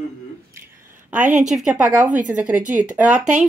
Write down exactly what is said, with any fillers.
Uhum. Ai, gente, tive que apagar o vídeo, vocês acreditam? Eu até